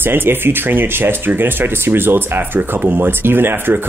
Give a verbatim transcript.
Since if you train your chest, you're gonna start to see results after a couple months, even after a couple